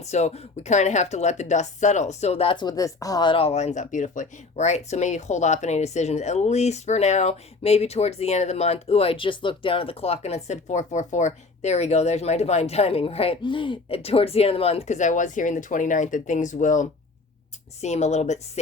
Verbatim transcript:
So we kind of have to let the dust settle. So that's what this, oh, it all lines up beautifully, right? So maybe hold off any decisions, at least for now, maybe towards the end of the month. Ooh, I just looked down at the clock and it said four four four. There we go. There's my divine timing, right? Towards the end of the month, because I was hearing the twenty-ninth that things will seem a little bit safe.